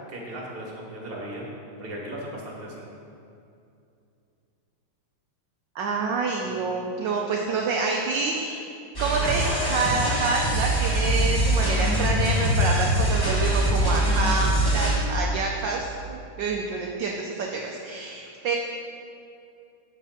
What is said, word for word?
che è l'altra versione della via, perché anche là c'è bastante desierto. Ay, no, no, pues no sé, ahí sí, como te digo, cada, cada ciudad tiene su manera extraña de preparar las cosas, no digo como acá, las hallacas, uy, yo no entiendo esas hallacas, pero